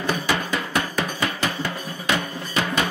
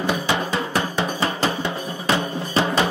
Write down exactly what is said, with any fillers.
(no speech)